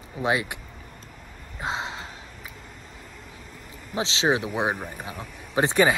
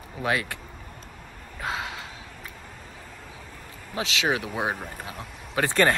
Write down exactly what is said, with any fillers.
like, I'm not sure of the word right now, but it's gonna